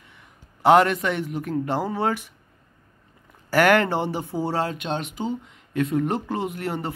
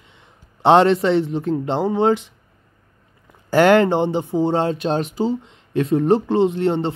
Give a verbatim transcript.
R S I is looking downwards, and on the four hour charts too, if you look closely on the